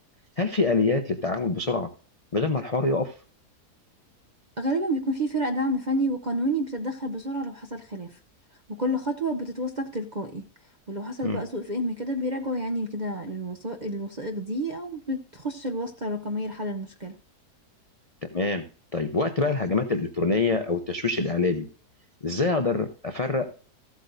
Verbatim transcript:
هل في آليات للتعامل بسرعة من غير ما الحوار يقف؟ غالبا بيكون في فرق دعم فني وقانوني بتتدخل بسرعة لو حصل خلاف، وكل خطوة بتتوثق تلقائي. ولو حصل بقى إمم. سوء فهم كده بيراجعوا يعني كده الوثائق الوثائق دي، أو بتخش الواسطة الرقمية لحل المشكلة. تمام. طيب وقت بقى الهجمات الإلكترونية أو التشويش الإعلامي، إزاي أقدر أفرّق